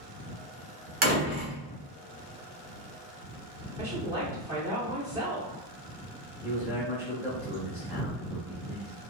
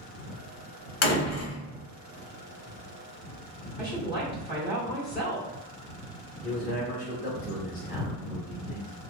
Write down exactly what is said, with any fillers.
I should like to find out myself. He was very much looked up to in this town.